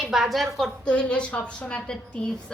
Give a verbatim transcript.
বাজার করতে হলে সবসময় একটা টিপস